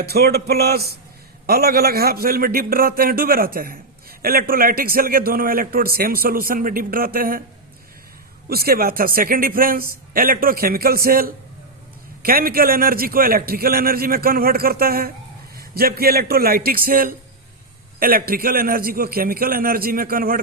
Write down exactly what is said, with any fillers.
Cathode plus अलग अलग half cell में डिप्ड रहते हैं, डूबे रहते हैं। इलेक्ट्रोलाइटिक सेल के दोनों इलेक्ट्रोड सेम सॉल्यूशन में डिप्ड रहते हैं। उसके बाद था second difference, electrochemical cell chemical energy को इलेक्ट्रिकल एनर्जी में कन्वर्ट करता है, जबकि इलेक्ट्रोलाइटिक सेल इलेक्ट्रिकल एनर्जी को केमिकल एनर्जी में कन्वर्ट